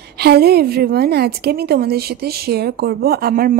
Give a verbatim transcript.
hello everyone, আজকে আমি তোমাদের সাথে শেয়ার করব আমার